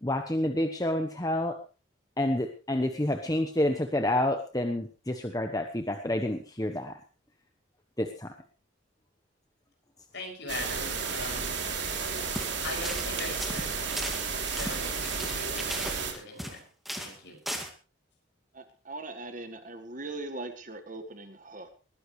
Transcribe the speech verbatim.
watching the Big Show and Tell. And and if you have changed it and took that out, then disregard that feedback. But I didn't hear that this time. Thank you, Ashley. Thank you. I, I want to add in, I really liked your opening hook.